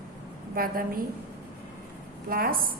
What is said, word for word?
বাদামি প্লাস